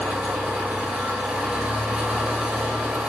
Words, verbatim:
(no speech)